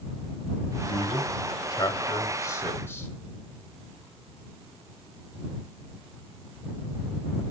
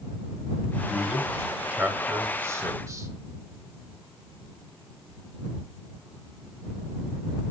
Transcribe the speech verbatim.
Luke chapter six.